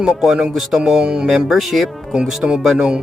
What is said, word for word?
mo kung anong gusto mong membership, kung gusto mo ba nung